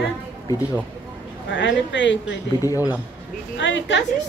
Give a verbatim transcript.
Video. Or ano pa eh, pwede. Video lang. Ay, kasi